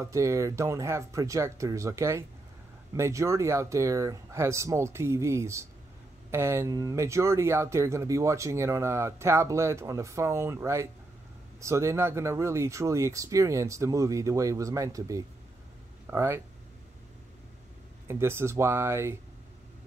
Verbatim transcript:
out there don't have projectors, okay? Majority out there has small T Vs, and majority out there are going to be watching it on a tablet, on a phone, right? So they're not going to really truly experience the movie the way it was meant to be, all right? And this is why